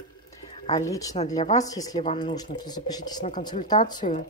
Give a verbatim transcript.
А лично для вас, если вам нужно, то запишитесь на консультацию.